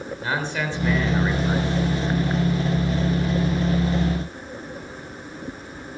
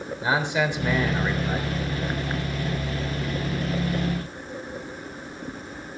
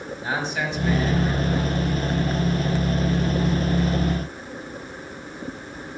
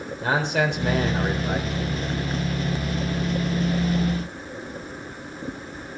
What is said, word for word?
Nonsense man, I really like it.